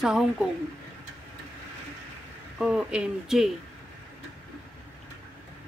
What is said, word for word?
sa Hong Kong. O M G.